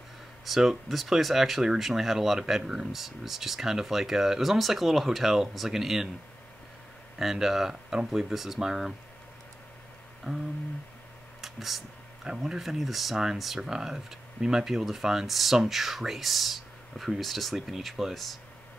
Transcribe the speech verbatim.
So this place actually originally had a lot of bedrooms. It was just kind of like a, it was almost like a little hotel. It was like an inn. And uh, I don't believe this is my room. Um, this, I wonder if any of the signs survived. We might be able to find some trace of who used to sleep in each place.